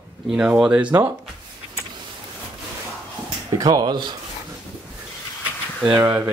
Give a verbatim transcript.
You know why there's not? Because they're over